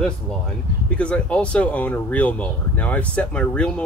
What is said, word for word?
this lawn because I also own a reel mower. Now I've set my reel mower